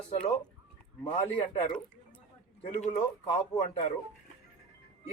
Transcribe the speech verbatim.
భాషలో మాలి అంటారు, తెలుగులో కాపు అంటారు.